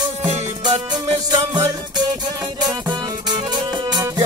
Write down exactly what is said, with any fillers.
मुसीबत में संभल